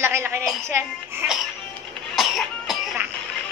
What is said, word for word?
Laki-laki na dyan.